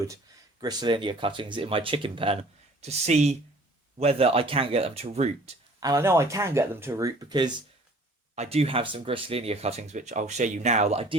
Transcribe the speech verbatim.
Gristleania cuttings in my chicken pen to see whether I can get them to root. And I know I can get them to root because I do have some Gristleania cuttings, which I'll show you now, that I did